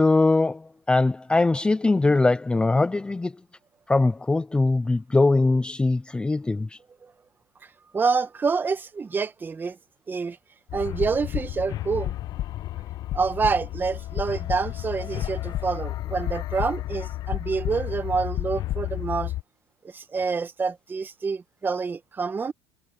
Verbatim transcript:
So, and I'm sitting there like, you know, how did we get from cool to glowing sea creatives? Well, cool is subjective. It's, if and jellyfish are cool. All right, let's slow it down so it's easier to follow. When the prompt is ambiguous, the model looks for the most uh, statistically common.